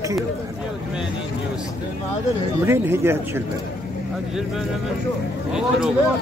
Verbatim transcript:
كيلو ثمانين يوسف. منين هي هاد الجلبان؟ هاد الجلبان من عشرين.